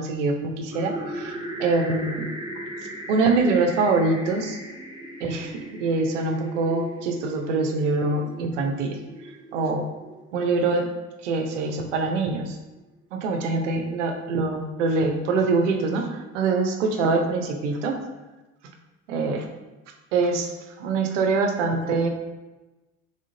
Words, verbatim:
seguido como quisiera. Eh, uno de mis libros favoritos, eh, eh, suena un poco chistoso, pero es un libro infantil o un libro que se hizo para niños, aunque mucha gente lo, lo, lo lee por los dibujitos, ¿no? ¿No has escuchado El Principito? Eh, es una historia bastante